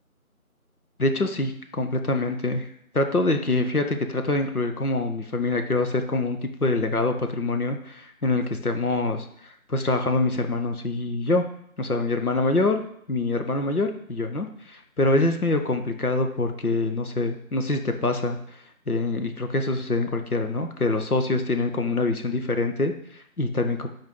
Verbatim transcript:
De hecho, sí, completamente. Trato de que, fíjate que trato de incluir como mi familia, quiero hacer como un tipo de legado patrimonio en el que estemos pues trabajando mis hermanos y yo, o sea, mi hermana mayor, mi hermano mayor y yo, ¿no? Pero a veces es medio complicado porque, no sé, no sé si te pasa, eh, y creo que eso sucede en cualquiera, ¿no? Que los socios tienen como una visión diferente y también co-